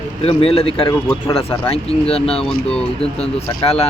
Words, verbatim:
ಈಗ ಮೇಲಧಿಕಾರಿಗಳು ಒತ್ತಡ sir ranking ಅನ್ನೋ ಒಂದು ಇದಂತಂದು ಸಕಾಲ